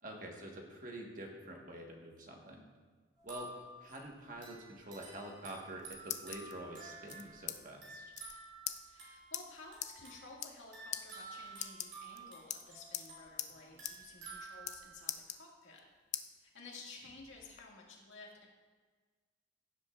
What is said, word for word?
Okay, so it's a pretty different way to move something. Well, how do pilots control a helicopter if the blades are always spinning so fast? Well, pilots control the helicopter by changing the angle of the spinning rotor blades using controls inside the cockpit. And this changes how much lift